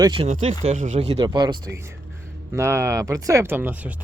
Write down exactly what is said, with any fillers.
До речі, на тих теж вже гідропара стоїть. На прицеп, там, на все ж